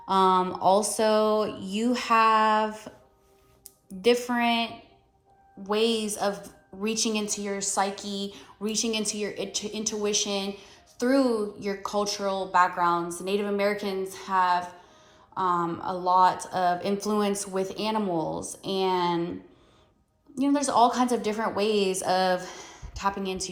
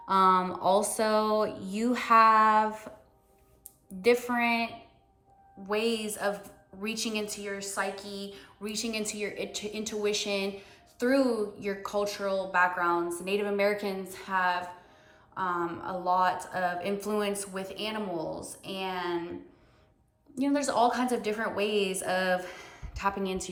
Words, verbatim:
Um, also, you have different ways of reaching into your psyche, reaching into your intuition through your cultural backgrounds. Native Americans have um, a lot of influence with animals, and you know, there's all kinds of different ways of tapping into